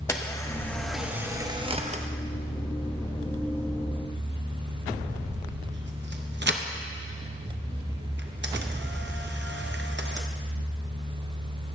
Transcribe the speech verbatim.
(no speech)